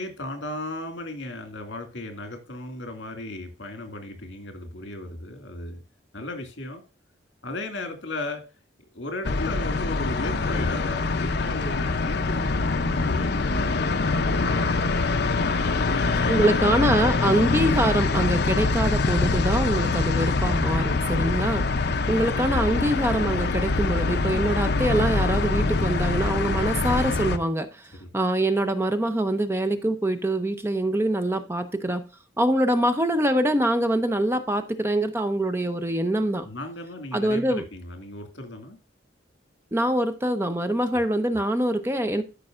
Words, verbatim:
தாண்டாம நீங்க அந்த வாழ்க்கைய நகர்த்தணுங்கிற மாரி பயணம் பண்ணிக்கிட்டு இருக்கீங்கிறது புரிய வருது. அது நல்ல விஷயம். அதே நேரத்தில ஒரு இடத்துல அது வந்து ஒரு ஏற்புடையதா உங்களுக்கான அங்கீகாரம் அங்க கிடைக்காத பொழுது தான் உங்களுக்கு அது வெறுப்பா மாறும். சரிங்களா? உங்களுக்கான அங்கீகாரம் அங்க கிடைக்கும் பொழுது, இப்போ என்னோட அத்தையெல்லாம் யாராவது வீட்டுக்கு வந்தாங்கன்னா, அவங்க மனசார சொல்லுவாங்க. சரி. "ஆ என்னோட மருமக வந்து வேலைக்கும் போயிட்டு, வீட்ல எங்களையும் நல்லா பார்த்துக்கிறா." அவங்களோட மகள்கள விட நாங்க வந்து நல்லா பார்த்துக்கிறேங்கிறது அவங்களுடைய ஒரு எண்ணம் தான். நாங்கன்னா நீங்க அது நெறைய வந்து பேர் இருக்கீங்களா? நீங்க ஒருத்தர் தானா? நான் ஒருத்தர் தான். மருமகள் வந்து நானும் இருக்கேன். என்